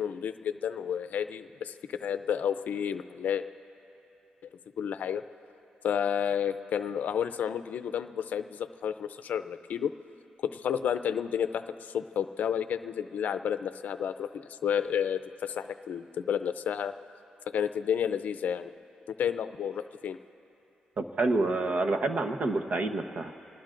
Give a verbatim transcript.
نضيف جدا وهادي، بس في كافيهات بقى وفي محلات وفي كل حاجه. فكان هو لسه معمول جديد وجنب بورسعيد بالظبط حوالي خمستاشر كيلو. كنت تخلص بقى انت اليوم الدنيا بتاعتك الصبح وبتاع، وبعد كده تنزل بالليل على البلد نفسها بقى، تروح الاسواق آه، تتفسح لك في في البلد نفسها. فكانت الدنيا لذيذه يعني. انت ايه الاخبار؟ رحت فين؟ طب حلو. آه، انا بحب عامه بورسعيد نفسها.